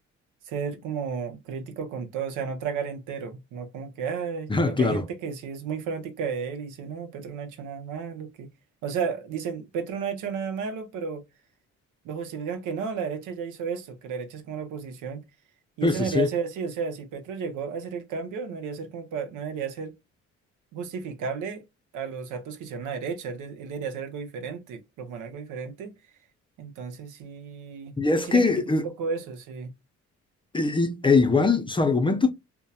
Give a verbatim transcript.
ser como crítico con todo, o sea, no tragar entero, no como que, ay, porque hay Claro, gente que sí es muy fanática de él y dice, no, Petro no ha hecho nada malo, que, o sea, dicen, Petro no ha hecho nada malo, pero lo justifican que no, la derecha ya hizo esto, que la derecha es como la oposición, y sí, eso no sí, debería sí. ser así, o sea, si Petro llegó a hacer el cambio, no debería ser como, pa- no debería ser justificable a los actos que hicieron la derecha, él, de- él debería hacer algo diferente, proponer algo diferente, entonces sí, Y es sí que le critico un eh, poco eso, sí. y- y- e igual su argumento